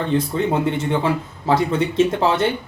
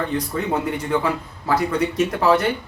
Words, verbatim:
Use করি। মন্দিরে যদি এখন মাটির প্রদীপ কিনতে পাওয়া যায়